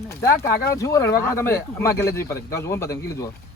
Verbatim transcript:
કાકા જુઓ રડવા તમે અમાર ગેલે જઈ પડે તો જુઓ પતંગ કીલી જુઓ